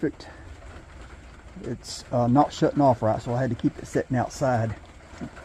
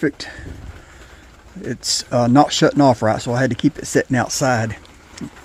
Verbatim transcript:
perfect. It's uh, not shutting off right, so I had to keep it sitting outside.